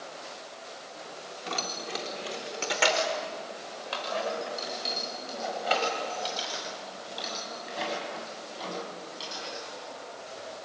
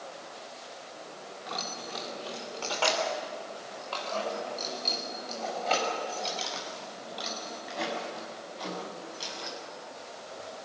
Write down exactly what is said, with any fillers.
(no speech)